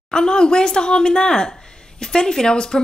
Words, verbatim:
I know, where's the harm in that? If anything, I was promoted.